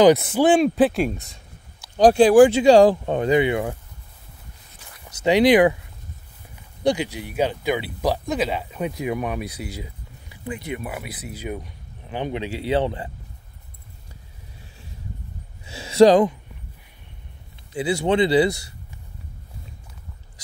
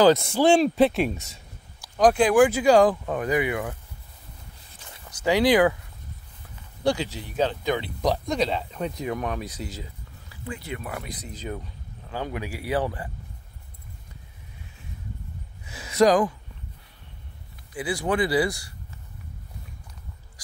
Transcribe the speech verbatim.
Oh, it's slim pickings. Okay, where'd you go? Oh, there you are. Stay near. Look at you. You got a dirty butt. Look at that. Wait till your mommy sees you. Wait till your mommy sees you. And I'm going to get yelled at. So, it is what it is.